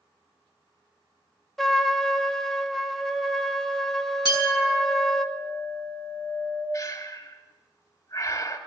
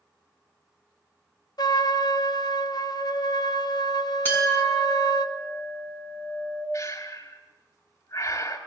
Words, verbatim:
(no speech)